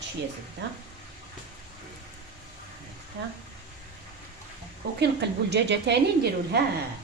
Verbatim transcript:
شويه زبده هكا. وكنقلبوا الدجاجه تاني نديروا لها